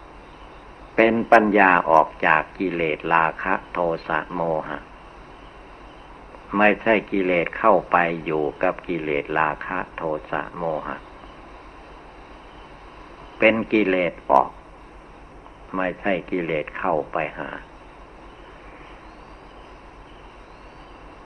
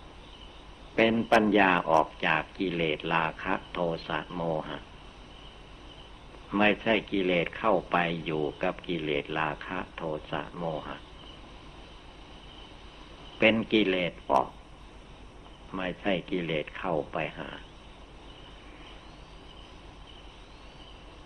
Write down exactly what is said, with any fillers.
เป็นปัญญาออกจากกิเลสราคะโทสะโมหะไม่ใช่กิเลสเข้าไปอยู่กับกิเลสราคะโทสะโมหะเป็นกิเลสออกไม่ใช่กิเลสเข้าไปหา